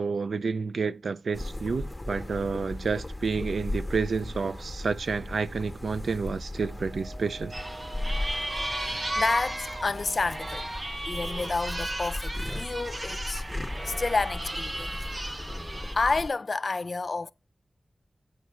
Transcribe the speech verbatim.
So we didn't get the best view, but uh, just being in the presence of such an iconic mountain was still pretty special. That's understandable. Even without the perfect view, it's still an experience. I love the idea of